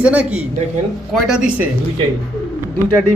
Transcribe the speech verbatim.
নাকি দেখেন কয়টা দিছে দুইটাই দুইটা ডিম